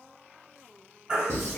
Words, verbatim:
(no speech)